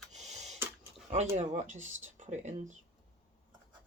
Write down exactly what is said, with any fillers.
Oh, you know what, just put it in